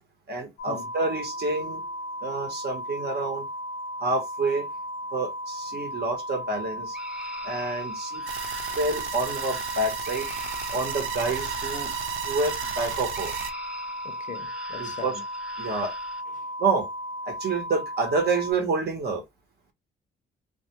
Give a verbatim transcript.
And Hmm. after reaching uh, something around halfway, her, she lost her balance and she fell on her backside on the guys who, who were back of her. Okay, that's sad. Because, yeah, no, actually, the other guys were holding her.